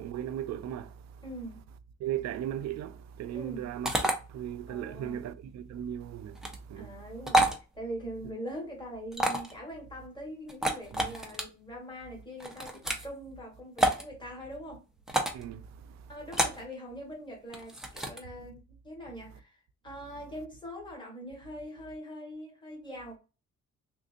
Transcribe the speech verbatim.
mươi năm mươi tuổi không à. Ừ. Người trẻ như mình ít lắm, cho nên ừ. drama người ta lớn hơn người ta cũng quan tâm nhiều. À, tại vì thường người lớn người ta lại chả quan tâm tới những cái việc là drama này kia, người ta chỉ tập trung vào công việc của người ta thôi đúng không? Ừ. À, đúng rồi, tại vì hầu như bên Nhật là là như thế nào nhỉ? À, dân số lao động hình như hơi hơi hơi hơi giàu,